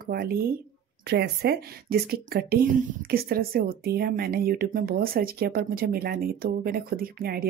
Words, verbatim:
वाली ड्रेस है जिसकी कटिंग किस तरह से होती है मैंने यूट्यूब में बहुत सर्च किया पर मुझे मिला नहीं, तो मैंने खुद ही अपनी आइडिया